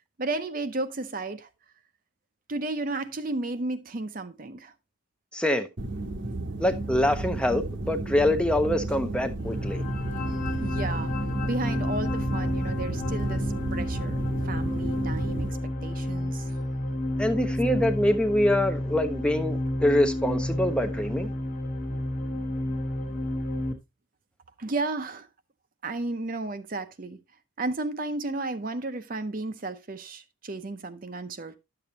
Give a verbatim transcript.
But anyway, jokes aside, today, you know, actually made me think something. Same. Like laughing help, but reality always come back quickly. Yeah, behind all the fun, you know, there's still this pressure, family, time, expectations. And the fear that maybe we are like being irresponsible by dreaming. Yeah, I know exactly. And sometimes, you know, I wonder if I'm being selfish, chasing something uncertain.